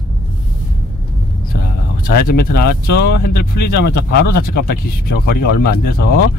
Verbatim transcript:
자, 좌회전 멘트 나왔죠? 핸들 풀리자마자 바로 좌측 깜빡 키십시오. 거리가 얼마 안 돼서